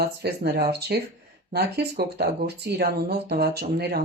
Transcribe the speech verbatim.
Բացվեց նրա առջև, նա քեզ կօգտագործի իր անունով նվաճումներ